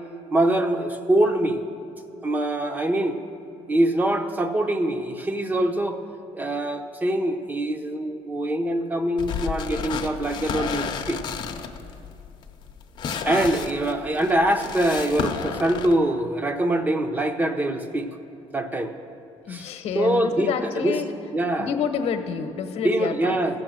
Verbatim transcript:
mother scold me. Um, uh, I mean, he is not supporting me. He is also uh, saying he is going and coming, not getting job, like that only speak. And uh, and ask uh, your son to recommend him, like that they will speak that time. Yes, So this is this, this actually yeah, demotivate you. Definitely, I de- yeah, completely.